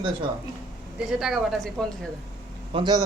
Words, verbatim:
দেশে টাকা পাঠাচ্ছি পঞ্চাশ হাজার পঞ্চাশ হাজার